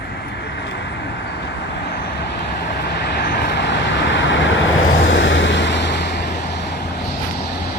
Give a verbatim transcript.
(no speech)